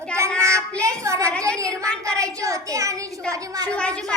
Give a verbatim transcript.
त्यांना आपले स्वराज्य निर्माण करायचे होते आणि शिवाजी